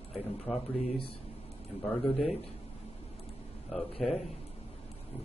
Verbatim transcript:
Item properties, embargo date. Okay.